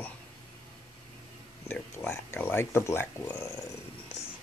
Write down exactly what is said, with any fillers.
They're black. I like the black ones.